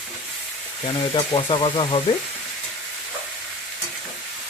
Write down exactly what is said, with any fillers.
কেন এটা কষা কষা হবে।